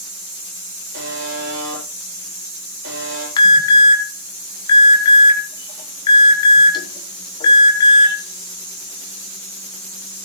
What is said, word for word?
(no speech)